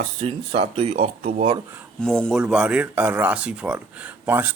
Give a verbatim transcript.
আশ্বিন সাতই অক্টোবর মঙ্গলবারের আর রাশিফল পাঁচ